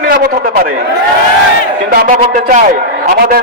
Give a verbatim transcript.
নিরাপদ হতে পারে। কিন্তু আমরা বলতে চাই আমাদের